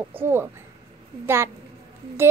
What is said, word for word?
cool that this